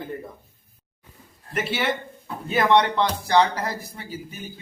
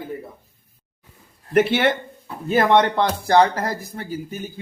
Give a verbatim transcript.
मिलेगा। देखिए ये हमारे पास चार्ट है जिसमें गिनती लिखी